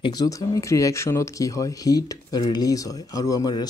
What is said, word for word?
exothermic ৰিয়েকশ্যনত কি হয় hit release হয় আৰু আমাৰ